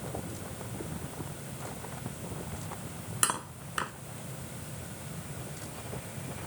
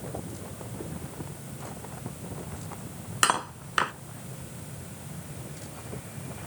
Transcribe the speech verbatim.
(no speech)